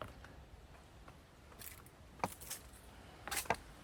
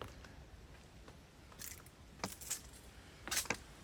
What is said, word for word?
(no speech)